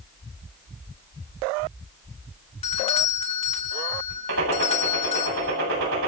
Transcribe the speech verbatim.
(no speech)